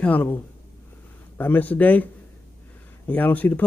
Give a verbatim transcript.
accountable. If I miss a day and y'all don't see the post,